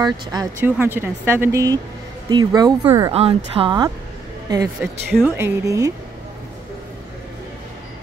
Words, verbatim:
Uh, two hundred seventy. The Rover on top is a two eighty.